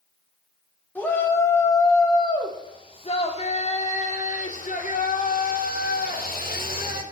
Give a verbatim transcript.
Woo! Selfie sugar!